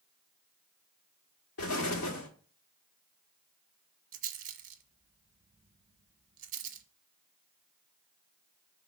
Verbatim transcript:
(no speech)